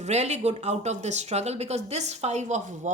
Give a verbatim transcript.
really good out of this struggle, because this five of wands